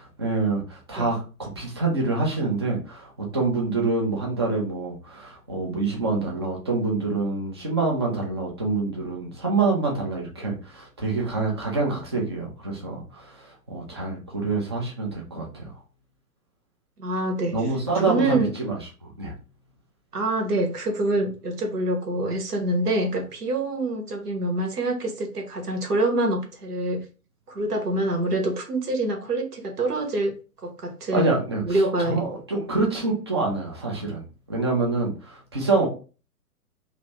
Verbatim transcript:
예, 다 거 비슷한 일을 하시는데 어떤 분들은 뭐 한 달에 뭐 어 뭐 이십만 원 달라, 어떤 분들은 십만 원만 달라, 어떤 분들은 삼만 원만 달라, 이렇게 되게 가 각양각색이에요. 그래서 어 잘 고려해서 하시면 될 것 같아요. 아 네. 너무 싸다고 다 저는 믿지 마시고. 네. 아 네. 그 부분 여쭤보려고 했었는데, 그러니까 비용적인 면만 생각했을 때 가장 저렴한 업체를 고르다 보면 아무래도 품질이나 퀄리티가 떨어질 것 같은 아니야. 네. 우려가. 저 좀 그렇진 또 않아요, 사실은. 왜냐하면은 비싼